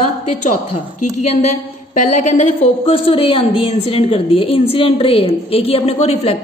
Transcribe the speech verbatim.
ते चौथा की की कहंदा है, पहला कहंदा जी फोकस रे आंदी इंसीडेंट करदी है, इंसीडेंट रे है ये की अपने को रिफ्लैक्ट